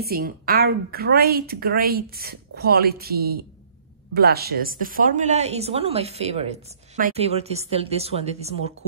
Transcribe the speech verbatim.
are great, great quality blushes. The formula is one of my favorites. My favorite is still this one that is more cool.